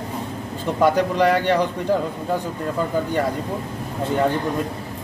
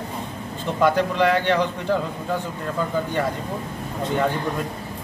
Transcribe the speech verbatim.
उसको फतेहपुर लाया गया हॉस्पिटल हॉस्पिटल से रेफर कर दिया हाजीपुर। अभी हाजीपुर में